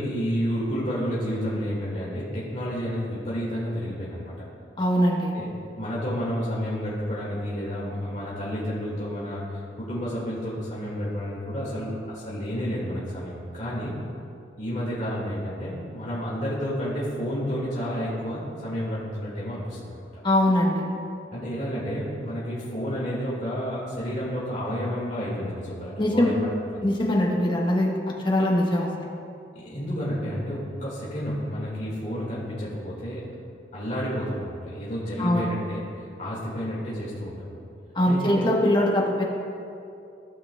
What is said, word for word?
ఈ ఉరుకులు పరుగుల జీవితంలో ఏంటంటే అండి, టెక్నాలజీ అనేది విపరీతంగా పెరిగిపోయిందనమాట. అవునండి. అంటే మనతో మనం సమయం గడపడానికి లేదా మన మన తల్లిదండ్రులతో, మన కుటుంబ సభ్యులతో సమయం గడపడానికి కూడా అసలు అసలు లేనే లేదు మనకి సమయం. కానీ ఈ మధ్య కాలంలో ఏంటంటే, మనం అందరితో కంటే ఫోన్‌తోని చాలా ఎక్కువ సమయం గడుపుతున్నట్టేమో అనిపిస్తుందనమాట. అవునండి. అంటే ఎలాగంటే, మనకి ఫోన్ అనేది ఒక శరీరంలో ఒక అవయవంలా అయిపోయింది చెప్పాలంటే. ఫోన్ నిజమే. లేకుండా నిజమేనండి. మీరన్నది అక్షరాల నిజం అసలు. ఎ ఎందుకనంటే అండి, ఒక్క సెకండ్ మనకి ఫోన్ కనిపించకపోతే అల్లాడిపోతామనమాట. ఏదో అవును. జరిగిపోయినట్టే, ఆస్తి పోయినట్టే చేస్తూ ఉంటాం. అవును. అంటే చేతిలో పిల్లోడు తప్పిపోయి